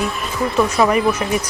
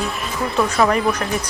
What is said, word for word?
ফুল তো সবাই বসে গেছে।